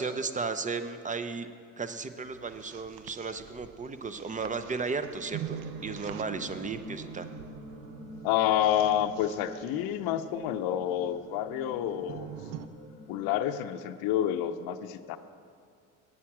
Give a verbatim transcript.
donde estás, eh, hay, casi siempre los baños son, son así como públicos, o más, más bien hay hartos, ¿cierto? Y es normal, y son limpios y tal. Ah, pues aquí más como en los barrios populares, en el sentido de los más visitados.